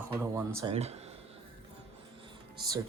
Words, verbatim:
one side set